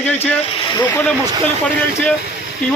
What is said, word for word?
ગઈ છે, લોકોને મુશ્કેલી પડી રહી છે।